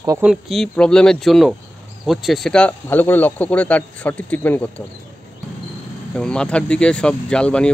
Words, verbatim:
কখন কি প্রবলেমের জন্য হচ্ছে সেটা ভালো করে লক্ষ্য করে তার সঠিক ট্রিটমেন্ট করতে হবে। এবং মাথার দিকে সব জাল বানিয়ে